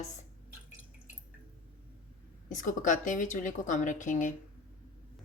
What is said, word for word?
इसको पकाते हुए चूल्हे को कम रखेंगे।